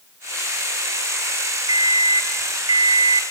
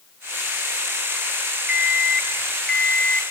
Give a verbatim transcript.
(no speech)